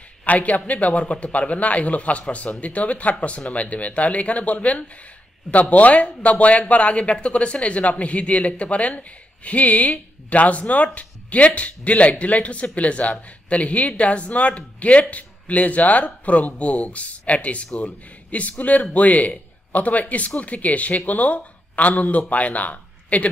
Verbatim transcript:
আইকে আপনি ব্যবহার করতে পারবেন না, আই হলো ফার্স্ট পারসন, দিতে হবে থার্ড পারসনের মাধ্যমে। তাহলে এখানে বলবেন দ্য বয়, দ্য বয় একবার আগে ব্যক্ত করেছেন, এই জন্য আপনি হি দিয়ে লিখতে পারেন he does not get Deloitte, Deloitte হচ্ছে প্লেজার, তাহলে he does not get pleasure from books at school, স্কুলের বইয়ে অথবা স্কুল থেকে সে কোনো আনন্দ পায় না।